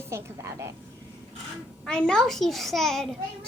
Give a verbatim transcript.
think about it. I know she said